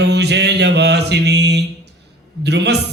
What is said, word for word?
ऊषेयवासिनी द्रुमस्